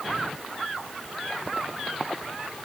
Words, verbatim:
(no speech)